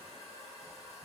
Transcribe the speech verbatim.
(no speech)